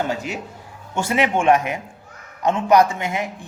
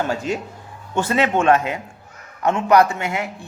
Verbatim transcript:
समझिए, उसने बोला है अनुपात में है